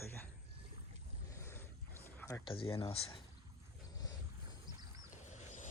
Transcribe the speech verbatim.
থেকে আরেকটা জিয়ানো আছে।